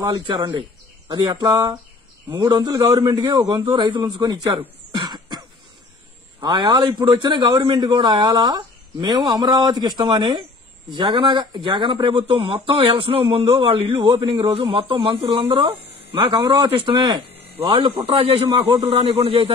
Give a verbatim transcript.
స్థలాలు ఇచ్చారండి. అది ఎట్లా మూడు వంతులు గవర్నమెంట్ కి ఒక వంతు రైతులు ఉంచుకొని ఇచ్చారు. ఆ యాల ఇప్పుడు వచ్చిన గవర్నమెంట్ కూడా ఆయాల మేము అమరావతికి ఇష్టమని జగన్ జగన్ ప్రభుత్వం మొత్తం ఎలక్షన్ ముందు వాళ్ళు ఇల్లు ఓపెనింగ్ రోజు మొత్తం మంత్రులందరూ మాకు అమరావతి ఇష్టమే, వాళ్ళు కుట్రా చేసి మా కోర్టులు రానికుండా